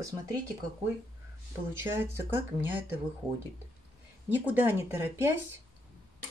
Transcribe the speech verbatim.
Посмотрите, какой получается, как у меня это выходит. Никуда не торопясь,